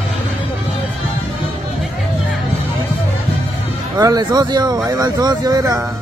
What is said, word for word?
Órale, socio, ahí va el socio, era.